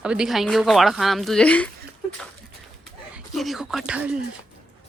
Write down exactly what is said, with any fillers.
अब दिखाएंगे वो कबाड़ा खाना हम तुझे। ये देखो कटहल,